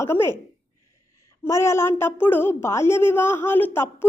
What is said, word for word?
భాగమే. మరి అలాంటప్పుడు బాల్య వివాహాలు తప్పు